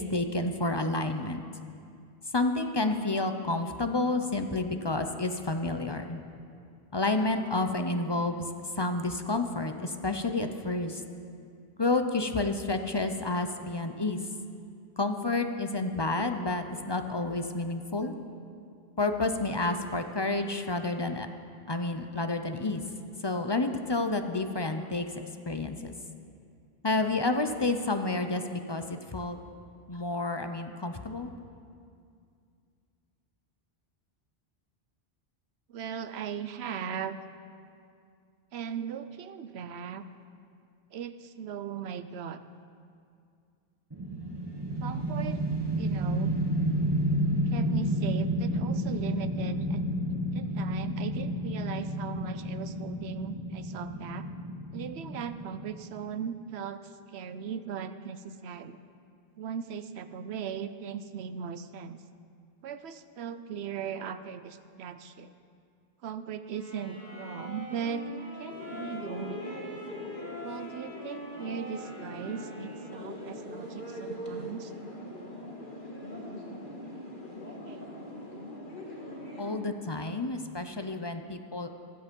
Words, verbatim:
taken for alignment. Something can feel comfortable simply because it's familiar. Alignment often involves some discomfort, especially at first. Growth usually stretches us beyond ease. Comfort isn't bad, but it's not always meaningful. Purpose may ask for courage rather than, I mean, rather than ease. So learning to tell that different takes experiences. Have you ever stayed somewhere just because it felt more, I mean, comfortable? Well, I have, and looking back, it slowed my growth. Comfort, you know, kept me safe, but also limited. At the time, I didn't realize how much I was holding myself back. Leaving that comfort zone felt scary but necessary. Once I stepped away, things made more sense. Purpose felt clearer after this, that shift. Comfort isn't wrong, but it can't be the only path. Well, do you think fear disguises itself as logic sometimes? All the time, especially when people